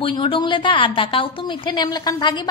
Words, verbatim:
पुñ उडुंग लेदा और दाका उतु मिठे नेम लेखान भागी